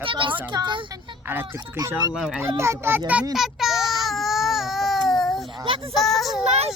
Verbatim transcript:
على التيك توك ان شاء الله وعلى اليوتيوب. لا تنسى تحط اللايك.